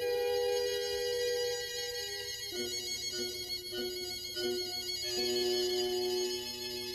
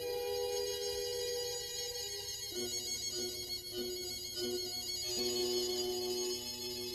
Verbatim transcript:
(no speech)